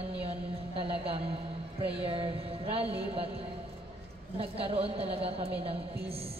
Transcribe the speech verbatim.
Yun talagang prayer rally, but nagkaroon talaga kami ng peace